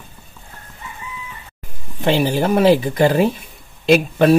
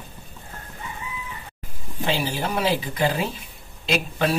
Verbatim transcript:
ఫైనల్గా మన egg curry egg paneer